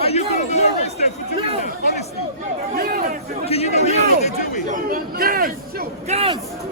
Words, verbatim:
Are you going to arrest them for doing that? Honestly. Can you not hear what they're doing? Guys! Guys!